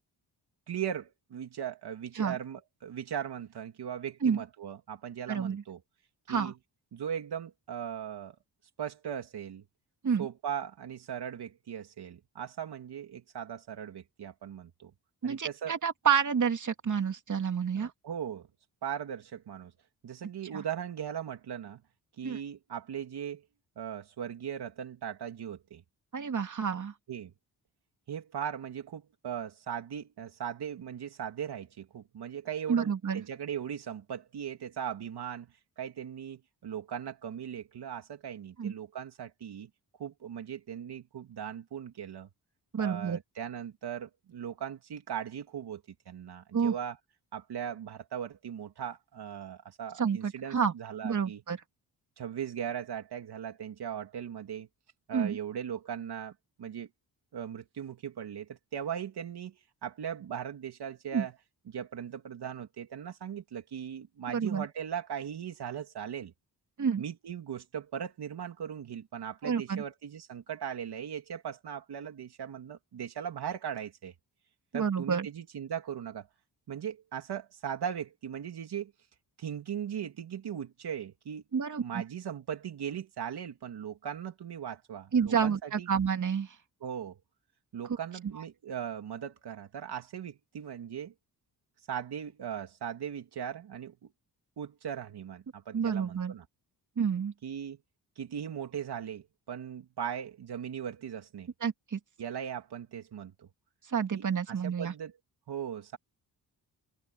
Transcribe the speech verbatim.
Clear विचार अ, हां. विचार विचार मंथन किंवा हं. व्यक्तिमत्व आपण ज्याला बरोबर. म्हणतो, हां. की जो एकदम अ, स्पष्ट असेल, हं. सोपा आणि सरळ व्यक्ती असेल, असा म्हणजे एक साधा सरळ व्यक्ती आपण म्हणतो. आणि म्हणजे तसं एखादा पारदर्शक माणूस त्याला अ, म्हणूया. हो, पारदर्शक माणूस. जसं की अच्छा. उदाहरण घ्यायला म्हटलं ना, की हं. आपले जे अ, स्वर्गीय रतन टाटाजी होते. अरे वाह! हां. हे, हे फार म्हणजे खूप अ, साधी अ, साधे म्हणजे साधे राहायचे खूप. म्हणजे काही एवढं बरोबर. त्यांच्याकडे एवढी संपत्ती आहे, त्याचा अभिमान, काही त्यांनी लोकांना कमी लेखलं असं काही नाही. हं. ते लोकांसाठी खूप म्हणजे त्यांनी खूप दानपुण्य केलं. अ, बरोबर. त्यानंतर लोकांची काळजी खूप होती त्यांना. हो. जेव्हा आपल्या भारतावरती मोठा अ, असा संकट. इन्सिडन्स हां. झाला, की बरोबर. छब्बीस ग्याराचा अटॅक झाला त्यांच्या हॉटेलमध्ये. अ, हं. एवढे लोकांना म्हणजे अ, मृत्युमुखी पडले. तर तेव्हाही त्यांनी आपल्या भारत हं. देशाच्या ज्या पंतप्रधान होते त्यांना सांगितलं, की माझी बरोबर. हॉटेलला काहीही झालं चालेल. हं. मी ती गोष्ट परत निर्माण करून घेईल. पण आपल्या बरोबर. देशावरती जे संकट आलेलं आहे याच्यापासून आपल्याला देशामधनं देशाला बाहेर काढायचं आहे. तर तुम्ही बरोबर. त्याची चिंता करू नका. म्हणजे असा साधा व्यक्ती म्हणजे ज्याची थिंकिंग जी आहे ती किती उच्च आहे, की बरोबर. माझी संपत्ती गेली चालेल, पण लोकांना तुम्ही वाचवा. इजा होता लोकांसाठी कामा नये. हो. खूप लोकांना छान. तुम्ही अ, मदत करा. तर असे व्यक्ती म्हणजे साधे अ, साधे विचार आणि उ उच्च राहणीमान आपण ज्याला बरोबर. म्हणतो ना, हं. की कितीही मोठे झाले, पण पाय जमिनीवरतीच असणे. नक्कीच. यालाही आपण तेच म्हणतो, की साधेपणाच अशा म्हणूया. पद्धत हो.